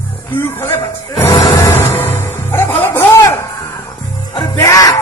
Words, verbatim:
তুইও খালে পাচ্ছিস। আরে ভালো ধর, আরে ব্যাগ